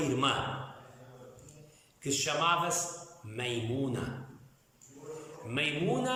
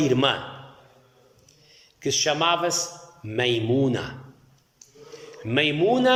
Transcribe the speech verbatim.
irmã que chamava-se Maimuna. Maimuna